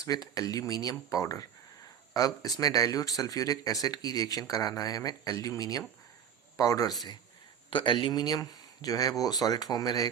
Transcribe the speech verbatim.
With aluminium powder. अब इसमें dilute sulphuric acid की रिएक्शन कराना है हमें एल्यूमिनियम पाउडर से। तो एल्यूमिनियम जो है वो सॉलिड फॉर्म में रहेगा।